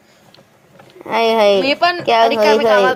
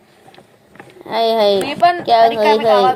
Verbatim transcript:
हाय हाय. मी पण क्या हाय हाय.